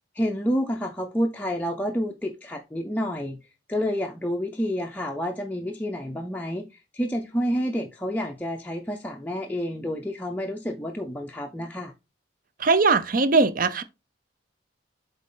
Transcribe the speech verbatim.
เห็นลูกอะค่ะเขาพูดไทยแล้วก็ดูติดขัดนิดหน่อยก็เลยอยากรู้วิธีอะค่ะว่าจะมีวิธีไหนบ้างไหมที่จะช่วยให้เด็กเขาอยากจะใช้ภาษาแม่เองโดยที่เขาไม่รู้สึกว่าถูกบังคับนะคะถ้าอยากให้เด็กอะค่ะ